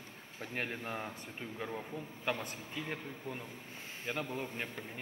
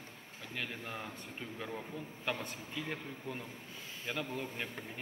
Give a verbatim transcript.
подняли на Святую гору Афон, там осветили эту икону, и она была у меня в кабинете.